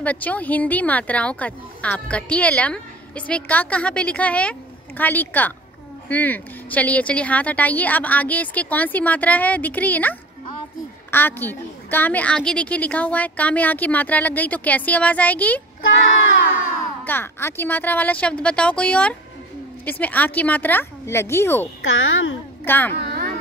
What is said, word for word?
बच्चों हिंदी मात्राओं का आपका टी एल एम, इसमें का कहाँ पे लिखा है? खाली का। हम्म चलिए चलिए हाथ हटाइए। अब आगे इसके कौन सी मात्रा है दिख रही है ना? आ की। आ की। का में आगे देखिए लिखा हुआ है, का में आ की मात्रा लग गई तो कैसी आवाज आएगी? का। का। आ की मात्रा वाला शब्द बताओ कोई और, इसमें आ की मात्रा लगी हो। काम। काम।